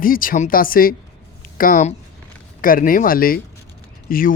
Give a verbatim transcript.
क्षमता से काम करने वाले युवा